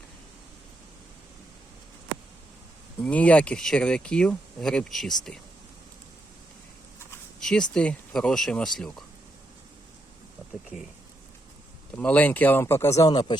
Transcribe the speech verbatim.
Ніяких черв'яків, гриб чистий. Чистий, хороший маслюк. Отакий. Маленький я вам показав на початку.